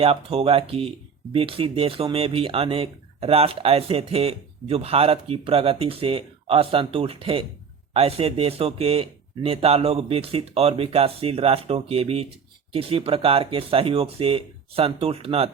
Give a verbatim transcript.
पर्याप्त होगा कि विकसित देशों में भी अनेक राष्ट्र ऐसे थे जो भारत की प्रगति से असंतुष्ट थे। ऐसे देशों के नेता लोग विकसित और विकासशील राष्ट्रों के बीच किसी प्रकार के सहयोग से संतुष्ट न